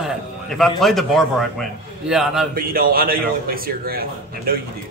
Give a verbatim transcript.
If I played the barber, I'd win. Yeah, I know. But you know, I know you only play Sierra Graph. I know you do.